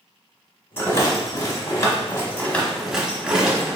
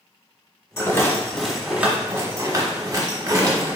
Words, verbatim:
(no speech)